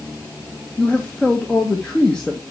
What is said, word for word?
You have felled all the trees that